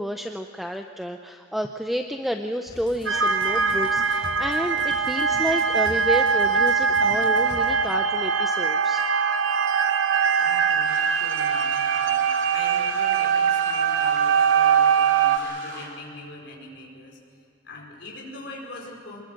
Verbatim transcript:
version of character or creating a new stories in notebooks, and it feels like uh, we were producing our own mini cartoon episodes. Yeah, true, true, Monica. I remember getting small hours for our cartoons and pretending we were animators. And even though it wasn't perfect,